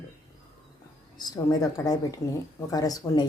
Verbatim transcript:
stove మీద కడాయి పెట్టుకుని ఒక అర స్పూన్ నెయ్యి